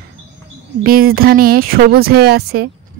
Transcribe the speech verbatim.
বীজ ধানে সবুজ হয়ে আছে।